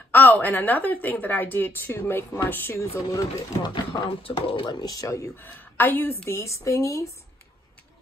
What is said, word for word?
Oh, and another thing that I did to make my shoes a little bit more comfortable, let me show you. I use these thingies.